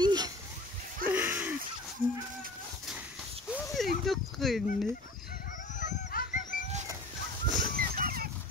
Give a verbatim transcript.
Nó cười nữa.